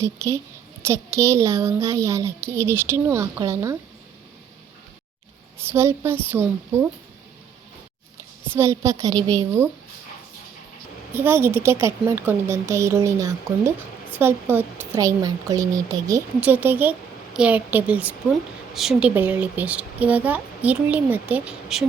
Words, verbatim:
ಇದಕ್ಕೆ ಚಕ್ಕೆ, ಲವಂಗ, ಏಲಕ್ಕಿ ಇದಿಷ್ಟನ್ನು ಹಾಕ್ಕೊಳ್ಳೋಣ. ಸ್ವಲ್ಪ ಸೋಂಪು, ಸ್ವಲ್ಪ ಕರಿಬೇವು. ಇವಾಗ ಇದಕ್ಕೆ ಕಟ್ ಮಾಡ್ಕೊಂಡಿದ್ದಂಥ ಈರುಳ್ಳಿನ ಹಾಕ್ಕೊಂಡು ಸ್ವಲ್ಪ ಹೊತ್ತು ಫ್ರೈ ಮಾಡ್ಕೊಳ್ಳಿ ನೀಟಾಗಿ. ಜೊತೆಗೆ ಎರಡು ಟೇಬಲ್ ಸ್ಪೂನ್ ಶುಂಠಿ ಬೆಳ್ಳುಳ್ಳಿ ಪೇಸ್ಟ್. ಇವಾಗ ಈರುಳ್ಳಿ ಮತ್ತು ಶುಂಠಿ